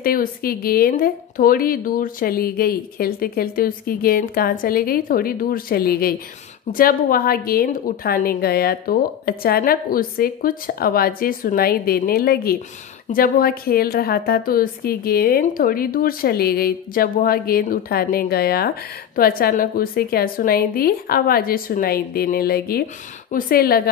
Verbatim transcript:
खेलते उसकी गेंद थोड़ी दूर चली गई। खेलते खेलते उसकी गेंद कहाँ चली गई? थोड़ी दूर चली गई। जब वह गेंद उठाने गया तो अचानक उसे कुछ आवाजें सुनाई देने लगी। जब वह खेल रहा था तो उसकी गेंद थोड़ी दूर चली गई। जब वह गेंद उठाने गया तो अचानक उसे क्या सुनाई दी? आवाजें सुनाई देने लगी। उसे लगा